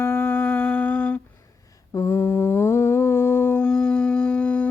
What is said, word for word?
ఓం